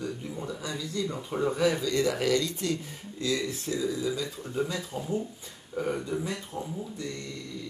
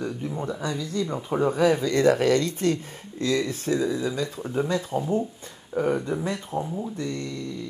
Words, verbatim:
du monde invisible entre le rêve et la réalité. Et c'est de mettre, de mettre en mots, euh, de mettre en mots des...